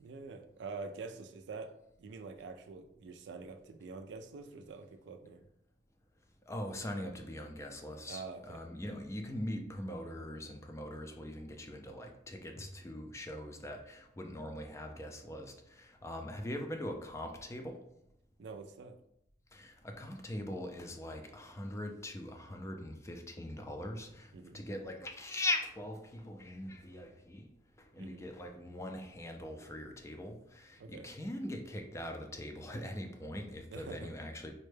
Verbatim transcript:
Yeah, yeah. Uh, guest list, is that, you mean like actual, you're signing up to be on guest list, or is that like a club name? Oh, signing up to be on guest lists. Uh, okay. um, you know, you can meet promoters, and promoters will even get you into like tickets to shows that wouldn't normally have guest list. Um, have you ever been to a comp table? No, what's that? A comp table is like one hundred to one hundred fifteen dollars to get like twelve people in V I P and to get like one handle for your table. Okay. You can get kicked out of the table at any point if the venue actually